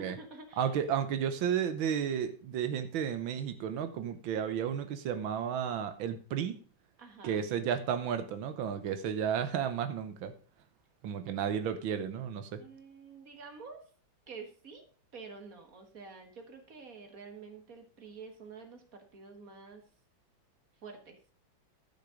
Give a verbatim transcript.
Aunque, aunque yo sé de, de, de gente de México, ¿no? Como que había uno que se llamaba el P R I, que Ajá. ese ya está muerto, ¿no? Como que ese ya más nunca. Como que nadie lo quiere, ¿no? No sé. Mm, digamos que sí, pero no. O sea, yo creo que realmente el P R I es uno de los partidos más fuertes.